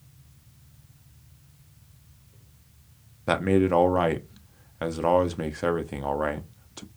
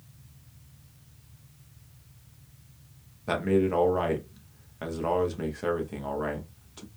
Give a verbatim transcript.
That made it all right, as it always makes everything all right, to